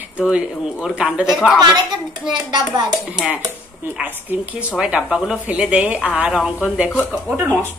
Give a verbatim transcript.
তো ওর কাণ্ড দেখো। ডাব্বা আছে, হ্যাঁ, আইসক্রিম খেয়ে সবাই ডাব্বাগুলো ফেলে দেয়। আর অঙ্কন দেখো ওটা নষ্ট